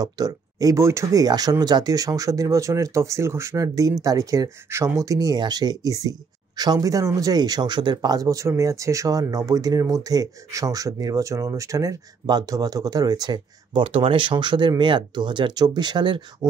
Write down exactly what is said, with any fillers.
দপ্তর। এই বৈঠকেই আসন্ন জাতীয় সংসদ নির্বাচনের তফসিল ঘোষণার দিন তারিখের সম্মতি নিয়ে আসে ইসি। সংবিধান অনুযায়ী সংসদের পাঁচ বছর মেয়াদ শেষ হওয়ার নব্বই দিনের মধ্যে সংসদ নির্বাচন অনুষ্ঠানের বাধ্যবাধকতা রয়েছে। বর্তমানে সংসদের মেয়াদ দু হাজার চব্বিশ সালের